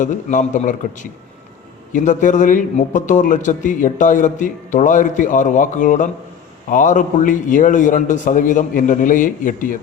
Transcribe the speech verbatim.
நாம் தமிழர் கட்சி இந்த தேர்தலில் முப்பத்தோரு லட்சத்தி எட்டாயிரத்தி தொள்ளாயிரத்தி ஆறு வாக்குகளுடன் ஆறு புள்ளி ஏழு இரண்டு சதவீதம் என்ற நிலையை எட்டியது.